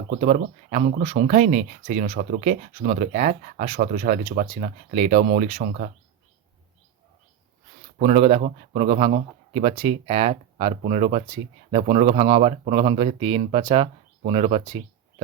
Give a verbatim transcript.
করতে পারবো এমন কোনো সংখ্যাই নেই, সেই জন্য সতেরোকে শুধুমাত্র এক আর সতেরো ছাড়া কিছু পাচ্ছি না, তাহলে এটাও মৌলিক সংখ্যা। পনেরোকে দেখো, পনেরোকে ভাঙো, কী পাচ্ছি এক আর পনেরো পাচ্ছি, দেখো পনেরোকে ভাঙো আবার, পনেরোকে ভাঙতে পাচ্ছি তিন পাঁচা পনেরো পাচ্ছি,